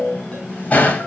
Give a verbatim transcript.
(no speech)